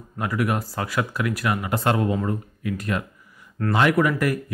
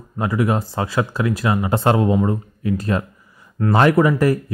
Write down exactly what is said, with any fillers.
నటుడిగా సాక్షాత్కరించిన నట సార్వభౌముడు ఎన్టీఆర్. నాయకుడంటే